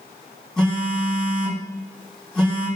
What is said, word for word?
(no speech)